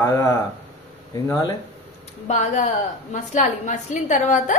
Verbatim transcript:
బాగా ఏం కావాలి, బాగా మసలాలి. మసిలిన తర్వాత